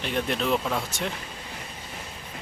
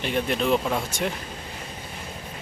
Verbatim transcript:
জায়গা দিয়ে নৌকা করা হচ্ছে।